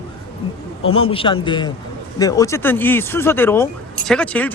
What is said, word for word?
어마무시한데 네 어쨌든 이 순서대로 제가 제일